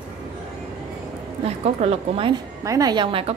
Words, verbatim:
Đây, cốt trợ lực của máy này. Máy này dòng này có